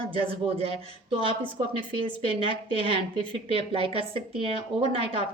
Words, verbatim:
जज्ब हो जाए, तो आप इसको अपने फेस पे, नेक पे, हैंड पे, फिट पे अप्लाई कर सकती हैं। ओवरनाइट आप